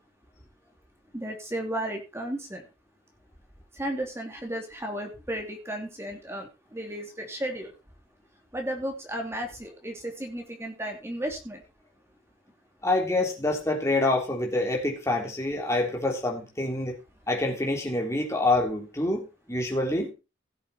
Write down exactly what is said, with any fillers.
That's a valid concern. Sanderson does have a pretty consistent uh, release schedule, but the books are massive. It's a significant time investment. I guess that's the trade off with the epic fantasy. I prefer something I can finish in a week or two, usually.